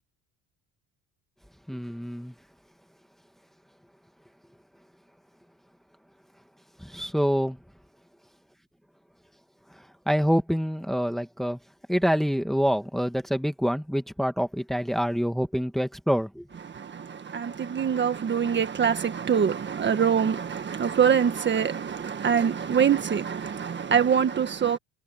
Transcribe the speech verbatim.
Hmm. So I hoping uh, like uh, Italy. Wow, uh, that's a big one. Which part of Italy are you hoping to explore? I'm thinking of doing a classic tour, uh, Rome, uh, Florence, and Venice. I want to soak